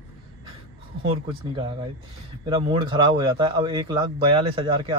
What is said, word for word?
और कुछ नहीं कहा गाइस, मेरा मूड खराब हो जाता है। अब एक लाख बयालीस हजार के